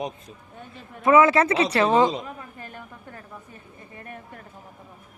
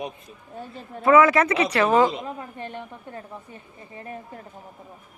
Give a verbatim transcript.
ఇప్పుడు వాళ్ళకి ఎంతకి ఇచ్చావు?